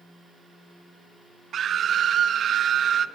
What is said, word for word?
(no speech)